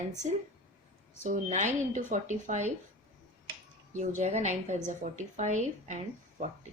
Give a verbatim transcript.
cancel. So nine into forty-five, ये हो जाएगा nine five जा forty-five and forty.